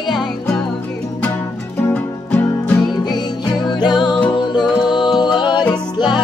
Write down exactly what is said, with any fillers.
I love you. Maybe you don't know what it's like.